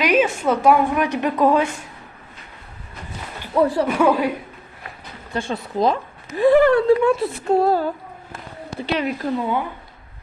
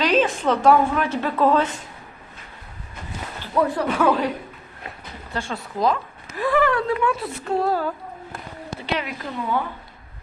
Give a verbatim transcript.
Крісло, там вроді би когось... Ой, що? Ой. Це що, скло? А, нема тут скла. Таке вікно.